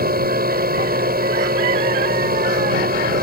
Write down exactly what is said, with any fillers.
(no speech)